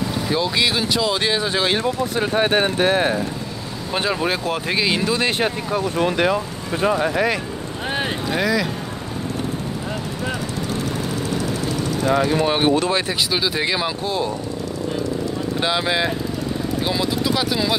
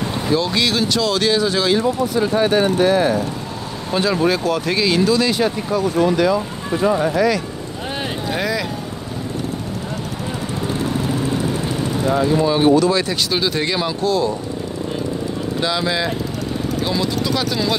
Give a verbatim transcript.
여기 근처 어디에서 제가 일본 버스를 타야 되는데 그건 잘 모르겠고 되게 인도네시아틱하고 좋은데요? 그죠? 에이! 에이! 자, 여기 뭐 여기 오토바이 택시들도 되게 많고 그 다음에 이건 뭐 뚝뚝 같은 건가?